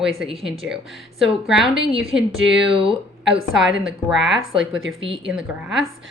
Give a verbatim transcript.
ways that you can do. So grounding you can do outside in the grass, like with your feet in the grass.